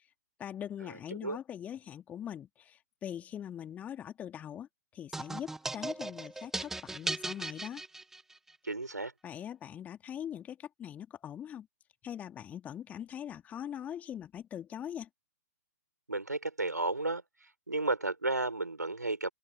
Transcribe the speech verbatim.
Và đừng Ừm, ngại nói về giới hạn của mình, vì khi mà mình nói rõ từ đầu á, thì sẽ giúp tránh cho người khác thất vọng về sau này đó. chính xác. Vậy á, bạn đã thấy những cái cách này nó có ổn không? Hay là bạn vẫn cảm thấy là khó nói khi mà phải từ chối vậy? Mình thấy cách này ổn đó, nhưng mà thật ra mình vẫn hay gặp